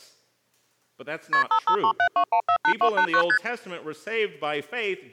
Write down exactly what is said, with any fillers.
But that's not true. People in the Old Testament were saved by faith